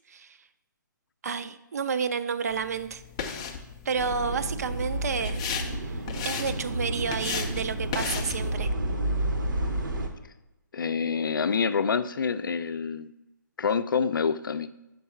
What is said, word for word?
Ay, no me viene el nombre a la mente. Pero básicamente es de chusmerío ahí de lo que pasa siempre. Eh, a mí el romance, el rom-com me gusta a mí.